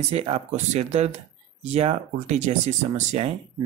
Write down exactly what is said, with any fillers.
से आपको सिरदर्द या उल्टी जैसी समस्याएं